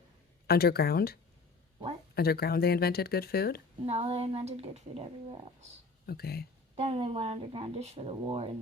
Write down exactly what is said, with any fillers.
Underground? What? Underground they invented good food? No, they invented good food everywhere else. Okay. Then they went underground just for the war and